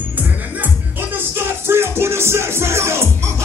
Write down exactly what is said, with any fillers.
On the start, free up on yourself right now.